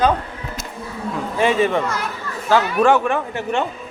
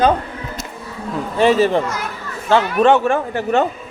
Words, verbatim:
এই যে বাবা ঘুরাও ঘুরাও এটা ঘুরাও